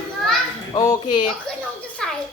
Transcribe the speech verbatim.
โอเค